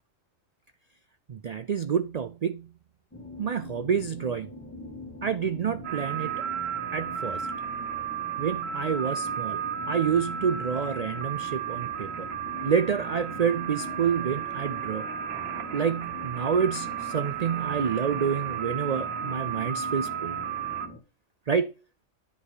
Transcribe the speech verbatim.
That is good topic. My hobby is drawing. I did not plan it at first. When I was small, I used to draw a random shape on paper. Later, I felt peaceful when I draw. Like now, it's something I love doing whenever my mind feels full. Right?